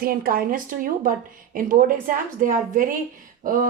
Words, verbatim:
and kindness to you, but in board exams, they are very uh,